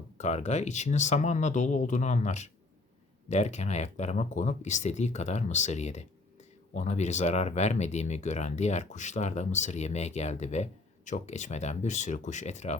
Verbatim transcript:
Karga içinin samanla dolu olduğunu anlar. Derken ayaklarıma konup istediği kadar mısır yedi. Ona bir zarar vermediğimi gören diğer kuşlar da mısır yemeye geldi ve çok geçmeden bir sürü kuş etrafı